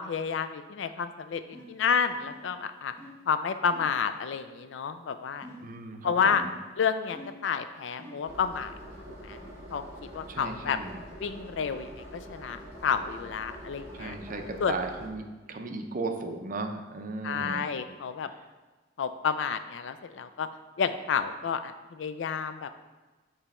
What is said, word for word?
พยายามอยู่ที่ไหนความสำเร็จอยู่ที่นั่นแล้วก็แบบอะความไม่ประมาทอะไรอย่างงี้เนาะแบบว่าอืมเพราะว่าเรื่องเนี้ยกระต่ายแพ้เพราะว่าประมาทถูกไหมเขาคิดว่าใเขาแบบช่ๆวิ่งเร็วยังไงก็ชนะเต่าอยู่แล้วอะไรอย่างใเงี้ยช่ๆกระส่วน ต่ายเขามีเขามีอีโกสูงเนาะเอใช่อเขาแบบเขาประมาทไงแล้วเสร็จแล้วก็อย่างเต่าก็อะพยายามแบบ